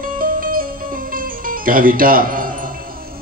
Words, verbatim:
कहा बेटा